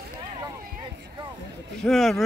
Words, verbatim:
Shit,